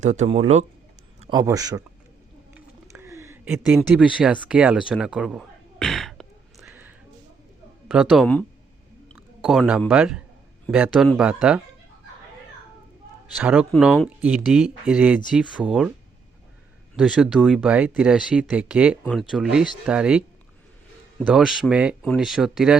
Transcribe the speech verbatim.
বাধ্যতামূলক, অবসর, এই তিনটি বিষয়ে আজকে আলোচনা করব। প্রথম ক নাম্বার, বেতন ভাতা, স্মারক নং ইডি রেজি ফোর দুইশো দুই বাই তিরাশি থেকে উনচল্লিশ তারিখ দশ মে উনিশশো তিরাশি